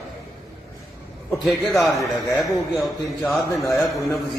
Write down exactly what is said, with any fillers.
ठेकेदार जिहड़ा गायब हो गया, तीन चार दिन आया कोई ना